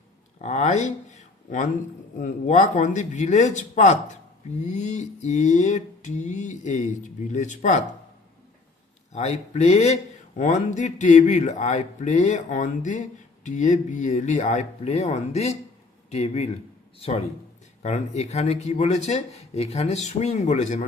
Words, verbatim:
I on walk on the village path. P A T H, village path. I play on the table. I play on the T A B L E. I play on the table. Sorry, কারণ এখানে কি বলেছে, এখানে swing বলেছে।